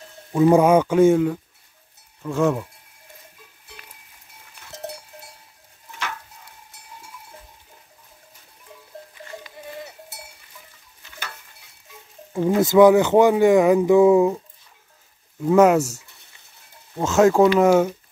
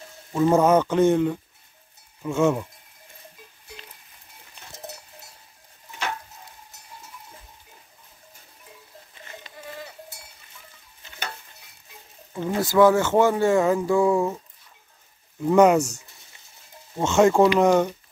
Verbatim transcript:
والمرعى قليل في الغابة. وبالنسبة للإخوان اللي عنده الماعز واخا يكون